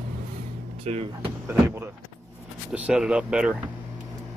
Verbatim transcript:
to been able to, to set it up better.